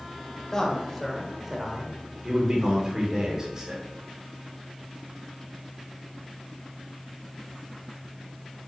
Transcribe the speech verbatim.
Done, sir, said I. He would be gone three days, he said.